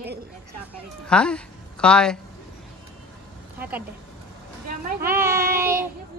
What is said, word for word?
हाय काय हाय